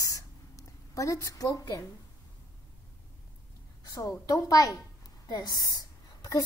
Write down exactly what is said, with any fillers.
but it's broken. So don't buy this.